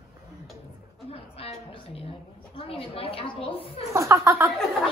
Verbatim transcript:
I don't even like apples.